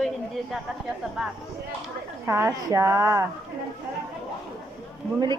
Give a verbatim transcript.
Hindi kakasya sa box. Kasya. Bumili